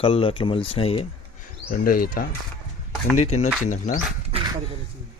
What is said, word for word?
కళ్ళు అట్లా మలిసినాయి. రెండో ఈత ఉంది తిన్నొచ్చిందన్న.